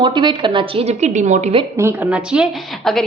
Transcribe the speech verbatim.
Motivate करना चाहिए, जबकि डिमोटिवेट नहीं करना चाहिए। अगर